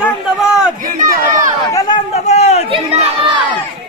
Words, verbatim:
जिंदाबाद जिंदाबाद जिंदाबाद।